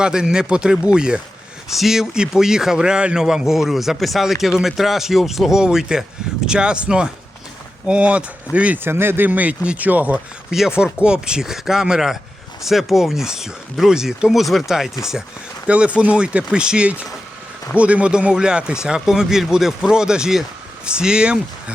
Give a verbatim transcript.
Не потребує. Сів і поїхав, реально вам говорю. Записали кілометраж і обслуговуйте вчасно. От, дивіться, не димить нічого. Є форкопчик, камера, все повністю. Друзі, тому звертайтеся. Телефонуйте, пишіть. Будемо домовлятися. Автомобіль буде в продажі. Всім